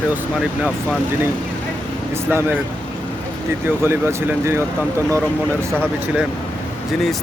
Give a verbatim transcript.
ওসমান ইবনে আফফান, যিনি ইসলামের তৃতীয় খলিফা ছিলেন, যিনি অত্যন্ত নরম মনের সাহাবী ছিলেন, যিনি